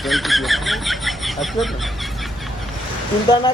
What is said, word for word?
ચિંતા ના